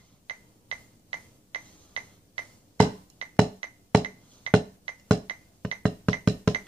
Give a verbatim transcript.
(no speech)